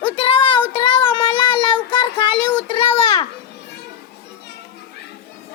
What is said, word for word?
उतरवा उतरवा मला लवकर खाली उतरवा.